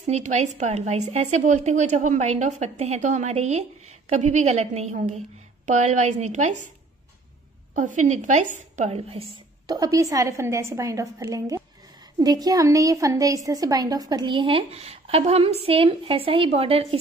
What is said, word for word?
स्निट wise Perl wise. ऐसे बोलते हुए जब हम बाइंड ऑफ करते हैं तो हमारे ये कभी भी गलत नहीं होंगे। पर्ल वाइज निट वाइज और फिर निट वाइज पर्ल वाइज। तो अब ये सारे फंदे ऐसे बाइंड ऑफ कर लेंगे। देखिए हमने ये फंदे इस तरह से बाइंड ऑफ कर लिए हैं। अब हम सेम ऐसा ही बॉर्डर